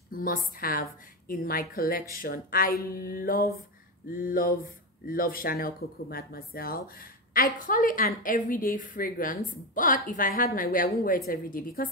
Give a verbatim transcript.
must have in my collection. I love, love, love Chanel Coco Mademoiselle. I call it an everyday fragrance, but if I had my way, I wouldn't wear it every day because